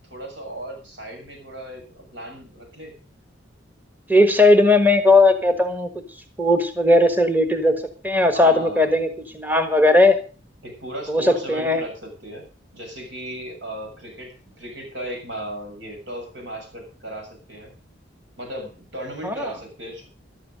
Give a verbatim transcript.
थोड़ा सा और साइड में थोड़ा प्लान रख ले। सेफ साइड में मैं कह- कहता हूँ कुछ स्पोर्ट्स वगैरह से रिलेटेड रख सकते हैं, और साथ में हाँ, कह देंगे कुछ इनाम वगैरह एक पूरा हो स्पोर्ट्स सकते इवेंट हैं। रख सकती है। जैसे कि क्रिकेट क्रिकेट का एक मा- ये टर्फ पे मैच कर, करा सकते हैं, मतलब टूर्नामेंट करा हाँ, सकते हैं।